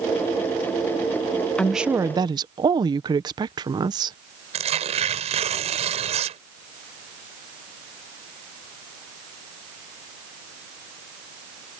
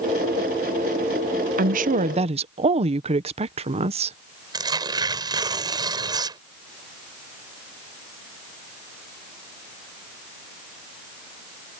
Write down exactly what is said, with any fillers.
I'm sure that is all you could expect from us.